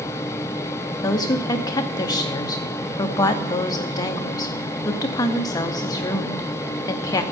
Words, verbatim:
Those who had kept their shares, or bought those of Danglars, looked upon themselves as ruined, and packed